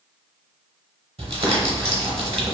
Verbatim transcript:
(no speech)